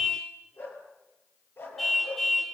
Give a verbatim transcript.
(no speech)